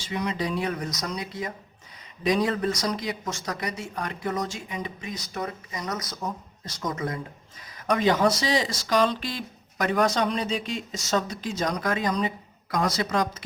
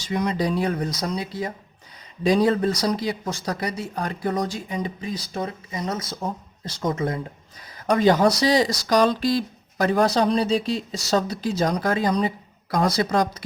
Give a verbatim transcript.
ईस्वी में Daniel Wilson ने किया। डेनियल विल्सन की एक पुस्तक है दी archaeology and pre historic annuls of Scotland. अब यहाँ से इस काल की परिभाषा हमने देखी, इस शब्द की जानकारी हमने कहाँ से प्राप्त की।